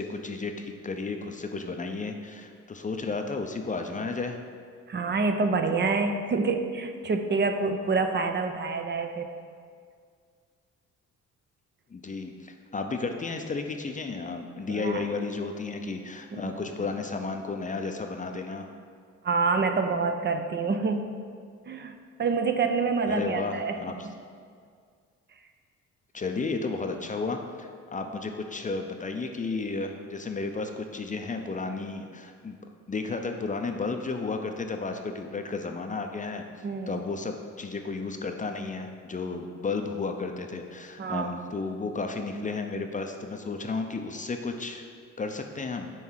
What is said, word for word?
कुछ चीज़ें ठीक करिए, खुद से कुछ बनाइए, तो सोच रहा था उसी को आजमाया जाए। हाँ, ये तो बढ़िया है कि छुट्टी का पू- पूरा फायदा उठाया जाए फिर। जी, आप भी करती हैं इस तरह की चीज़ें डीआईवाई वाली जो होती हैं कि अ, कुछ पुराने सामान को नया जैसा बना देना? हाँ, मैं तो बहुत करती हूँ पर मुझे करने में मजा अरे भी आता है। वाह! आप चलिए, ये तो बहुत अच्छा हुआ। आप मुझे कुछ बताइए कि अ, जैसे मेरे पास कुछ चीज़ें हैं पुरानी। ब- देख रहा था पुराने बल्ब जो हुआ करते थे, अब आजकल ट्यूबलाइट का ज़माना आ गया है, तो अब हम्म। वो सब चीज़ें कोई यूज़ करता नहीं है जो बल्ब हुआ करते थे। अम, हाँ। तो वो काफ़ी निकले हैं मेरे पास, तो मैं सोच रहा हूँ कि उससे कुछ कर सकते हैं हम।